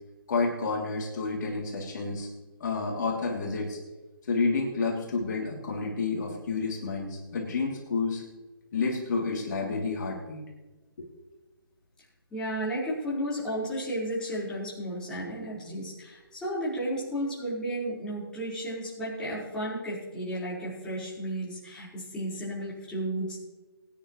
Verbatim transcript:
quiet corners, storytelling sessions, uh, author visits, so reading clubs to build a community of curious minds. A dream schools lives through its library heartbeat. Yeah, like a food was also shapes the children's moods and energies. So the dream schools would be a nutritious but a fun cafeteria like a fresh meals, seasonable fruits,